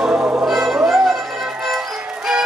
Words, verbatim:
(no speech)